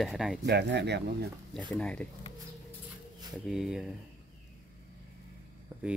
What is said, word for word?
để thế này để thế này đẹp không nhỉ? Để thế này đi, bởi vì bởi vì